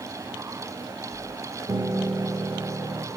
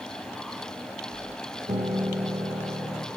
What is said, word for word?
(no speech)